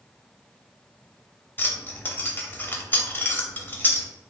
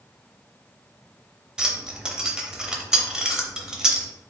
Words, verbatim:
(no speech)